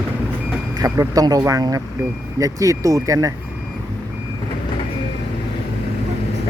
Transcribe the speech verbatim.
ขับรถต้องระวังครับดูอย่าจี้ตูดกันนะ